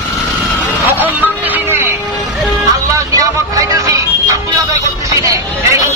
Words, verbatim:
হুকুম মানতেছি নে, আল্লাহ নিয়ামত খাইতেছি, শুকরিয়া আদায় করতেছি নে।